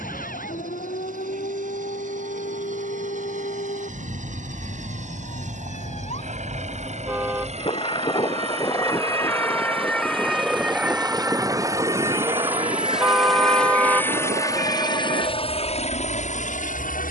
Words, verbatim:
(no speech)